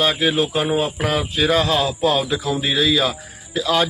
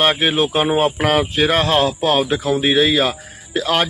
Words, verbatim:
ਤਾਂ ਕਿ ਲੋਕਾਂ ਨੂੰ ਆਪਣਾ ਚਿਹਰਾ ਹਾਵ ਭਾਵ ਦਿਖਾਉਂਦੀ ਰਹੀ ਆ। ਤੇ ਅੱਜ